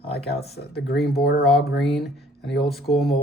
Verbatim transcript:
I like how it's the green border, all green, and the old school